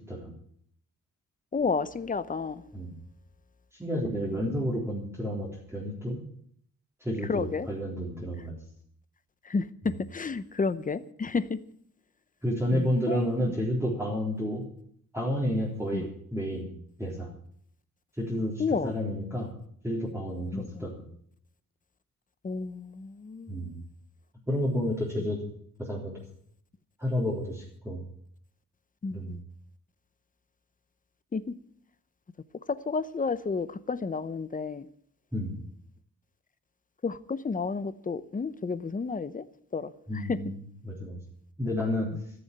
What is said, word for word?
있더라고. 우와, 신기하다. 음. 신기하지? 내가 연속으로 본 드라마 두 편이 또 제주도 그러게. 관련된 드라마였어. 음. 그러게. 그 전에 본 드라마는 제주도 방언도, 방언이 그냥 거의 메인 대사. 제주도 진짜 우와. 사람이니까 제주도 방언 엄청 쓰더라고. 오. 음. 그런 거 보면 또 제주 가서 또 살아보고도 싶고. 음. 맞아. 폭삭 소가수다에서 가끔씩 나오는데 음. 그 가끔씩 나오는 것도 음? 저게 무슨 말이지? 싶더라. 음. 맞아, 맞아. 근데 나는